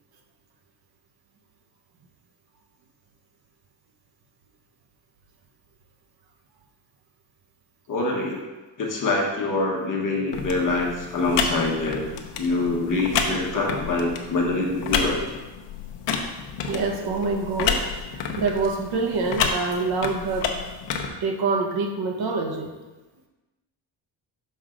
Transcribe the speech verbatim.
Totally. It's like you're living their lives alongside them. You read Srilanka by Madeline Miller. Yes, oh my god, that was brilliant. I loved her take on Greek mythology.